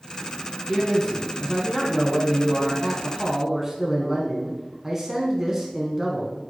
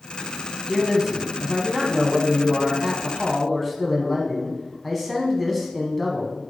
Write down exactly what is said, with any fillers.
Dear Lucy, as I do not know whether you are at the Hall or still in London, I send this in double.